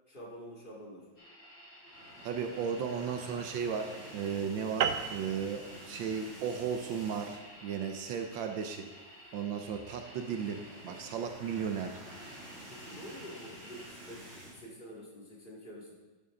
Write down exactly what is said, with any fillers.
Şaban olur Şaban'dır. Tabii orada ondan sonra şey var, e, ne var, e, şey Oh Olsun var, yine Sev Kardeşi, ondan sonra Tatlı Dilli, bak Salak Milyoner. seksen arasında, seksen iki arasında.